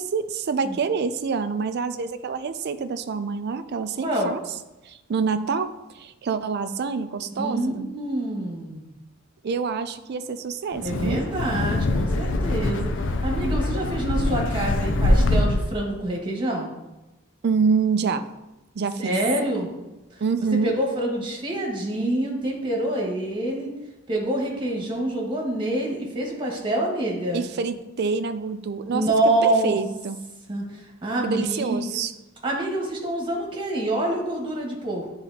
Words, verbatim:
se você vai querer esse ano, mas às vezes aquela receita da sua mãe lá, que ela sempre Qual? faz no Natal, aquela lasanha gostosa, Hum, eu acho que ia ser é sucesso, viu? verdade, com certeza. Amiga, você já fez na sua casa aí pastel de frango com requeijão? Hum, já, já fiz. Sério? Você Uhum. pegou o frango desfiadinho, temperou ele, pegou o requeijão, jogou nele e fez o pastel, E amiga? fritei na gordura. Nossa, fica perfeito. Nossa, Fica amiga. delicioso. Amiga, vocês estão usando o que aí? Óleo ou gordura de porco?